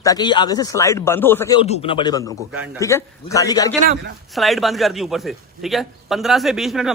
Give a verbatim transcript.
ताकि ये आगे से स्लाइड बंद हो सके और धूप ना पड़े बंदों को। ठीक है, खाली करके ना स्लाइड बंद कर दी ऊपर से। ठीक है, पंद्रह से बीस मिनट